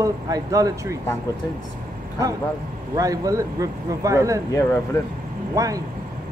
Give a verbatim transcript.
Idolatry. Banquetings. Carnival. Rival, re reviling. Yeah, reveling. Wine.